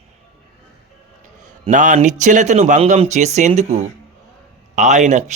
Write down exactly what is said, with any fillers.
నా నిశ్చలతను భంగం చేసేందుకు ఆయన